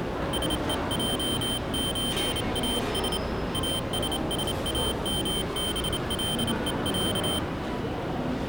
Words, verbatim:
(no speech)